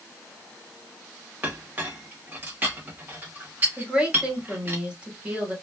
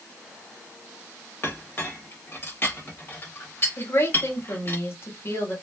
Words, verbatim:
The great thing for me is to feel the